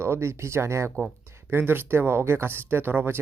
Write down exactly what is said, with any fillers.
어디 비지 아니하였고 병들었을 때와 옥에 갔을 때 돌아보지